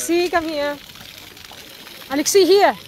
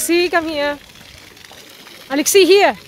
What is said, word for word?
Alexi, come here. Alexi, here.